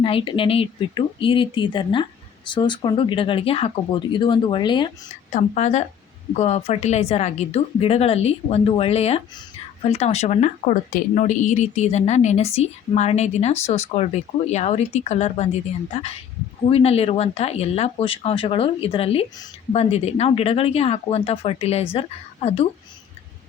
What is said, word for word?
Night ನೆನೆ ಇಟ್ಬಿಟ್ಟು ಈ ರೀತಿ ಇದನ್ನು ಸೋಸ್ಕೊಂಡು ಗಿಡಗಳಿಗೆ ಹಾಕೋಬೋದು. ಇದು ಒಂದು ಒಳ್ಳೆಯ ತಂಪಾದ ಗೋ ಫರ್ಟಿಲೈಸರ್ ಆಗಿದ್ದು ಗಿಡಗಳಲ್ಲಿ ಒಂದು ಒಳ್ಳೆಯ ಫಲಿತಾಂಶವನ್ನು ಕೊಡುತ್ತೆ. ನೋಡಿ ಈ ರೀತಿ ಇದನ್ನು ನೆನೆಸಿ ಮಾರನೇ ದಿನ ಸೋಸ್ಕೊಳ್ಬೇಕು. ಯಾವ ರೀತಿ ಕಲರ್ ಬಂದಿದೆ ಅಂತ, ಹೂವಿನಲ್ಲಿರುವಂಥ ಎಲ್ಲ ಪೋಷಕಾಂಶಗಳು ಇದರಲ್ಲಿ ಬಂದಿದೆ. ನಾವು ಗಿಡಗಳಿಗೆ ಹಾಕುವಂಥ ಫರ್ಟಿಲೈಸರ್ ಅದು